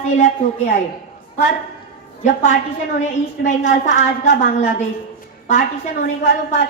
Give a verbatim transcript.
elect होके आए, पर जब पार्टीशन होने ईस्ट बंगाल था आज का बांग्लादेश, पार्टीशन होने के बाद